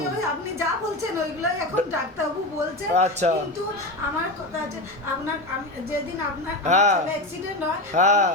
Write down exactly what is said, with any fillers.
আপনি যা বলছেন ওইগুলোই এখন ডাক্তারবাবু বলছেন। আচ্ছা, কিন্তু আমার কথা আছে আপনার যেদিন আপনার ছেলে অ্যাক্সিডেন্ট হয়